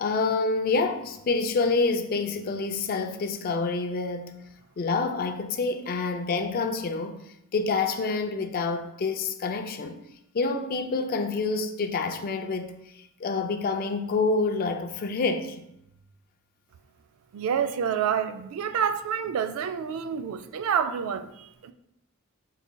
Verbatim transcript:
Um, yeah, spiritually is basically self-discovery with love, I could say, and then comes, you know, detachment without disconnection. You know, people confuse detachment with uh, becoming cold like a fridge. Yes, you're right. Detachment doesn't mean ghosting everyone.